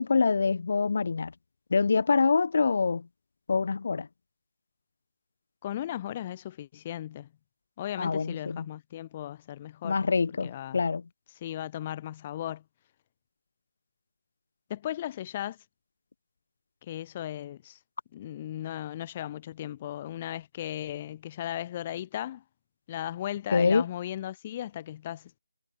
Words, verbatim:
tiempo la dejo marinar? ¿De un día para otro o, o unas horas? Con unas horas es suficiente. Ah, Obviamente si bueno, lo sí. dejas más tiempo va a ser mejor, Más porque rico, va, claro. sí, va a tomar más sabor. Después la sellás, que eso es, no, no lleva mucho tiempo. Una vez que, que ya la ves doradita, la das vuelta y la vas Ok. moviendo así hasta que estás